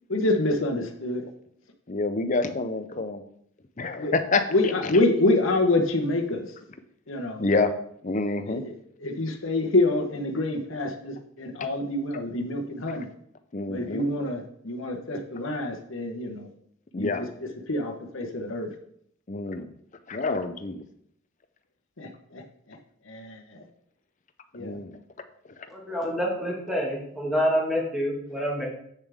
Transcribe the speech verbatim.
We just misunderstood. Yeah, we got something called. we, are, we we are what you make us, you know. Yeah. Mm-hmm. If you stay here in the green pastures, and all will be well, it'll be milk and honey. Mm-hmm. But if you wanna you wanna test the lines, then you know, you yeah. just disappear off the face of the earth. Mm. Oh, jeez. yeah. Mm. On another thing, I'm glad I met you when I met you.